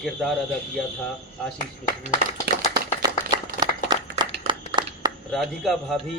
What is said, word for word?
किरदार अदा किया था आशीष मिश्र ने। राधिका भाभी